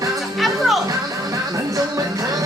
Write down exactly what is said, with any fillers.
Afro